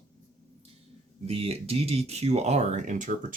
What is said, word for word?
The D D Q R interpretation